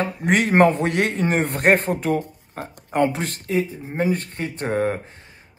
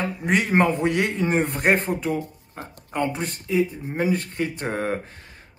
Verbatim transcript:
Lui, il m'a envoyé une vraie photo, en plus et manuscrite. Euh,